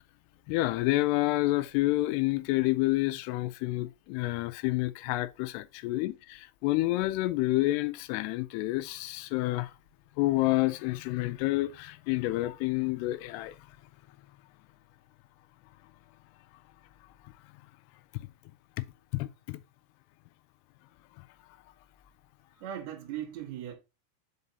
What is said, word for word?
Yeah, there was a few incredibly strong female, uh, female characters actually. One was a brilliant scientist uh, who was instrumental in developing the A I. Yeah, that's great to hear.